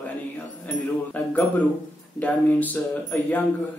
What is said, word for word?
any uh, any rule. Like Gabru, that means uh, a young